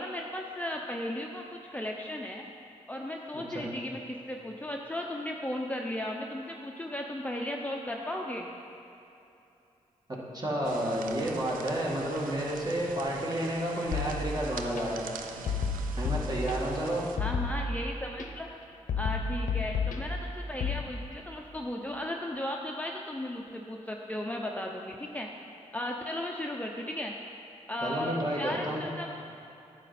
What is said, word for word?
ना मेरे पास पहेलियों का कुछ कलेक्शन है और मैं सोच अच्छा। रही थी कि मैं किससे पूछूं। अच्छा हुआ तुमने फोन कर लिया, मैं तुमसे पूछूं क्या? तुम पहेलियां सॉल्व कर पाओगे? अच्छा, ये बात है। मतलब मेरे से पार्टी लेने का कोई नया तरीका ढूंढा जा रहा है। मैं तैयार हूँ, चलो। हाँ हाँ, यही समझ लो। आ, ठीक है, तो मैं ना तुमसे पहेलियां पूछती हूँ, तुम उसको पूछो। अगर तुम जवाब दे पाए तो तुम भी मुझसे पूछ सकते हो, मैं बता दूंगी। ठीक है। आ, चलो मैं शुरू करती हूँ। ठीक है। चलो, मैं आ, ट्राई चार करता अक्षर हूँ। का